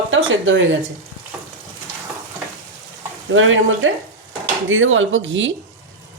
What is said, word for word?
ভাতটাও সেদ্ধ হয়ে গেছে। এবার আমি এর মধ্যে দিয়ে দেবো অল্প ঘি।